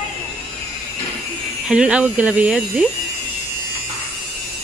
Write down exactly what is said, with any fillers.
حلوين قوي الجلابيات دي.